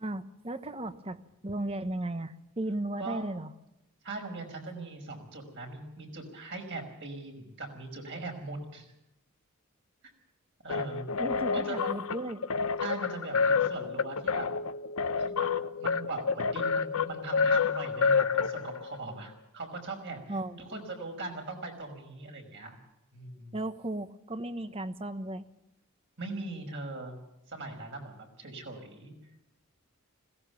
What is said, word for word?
อ้าวแล้วจะออกจากโรงเรียนยังไงอะปีนรั้วได้ก็เลยเหรอใช่โรงเรียนฉันจะมีสองจุดนะมีมีจุดให้แอบปีนกับมีจุดให้แอบมุดเออมีจุดให้แอมันจะบมุดด้วยใช่มันจะแบบมีส่วนรั้วที่แบบที่แบบมันแบบเหมือนดินมันมันพังๆหน่อยนึงแบบตรงส่วนขอบๆอ่ะเขาก็ชอบแอบอ๋อทุกคนจะรู้กันว่าต้องไปตรงนี้อะไรอย่างเงี้ยอืมแล้วครูก็ไม่มีการซ่อมด้วยไม่มีเธอสมัยนั้นนะเหมือนแบบเฉย